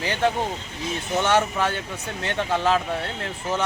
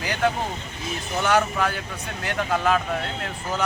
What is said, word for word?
మేతకు ఈ solar project వస్తే మేతకు అల్లాడుతుంది. మేము సోలార్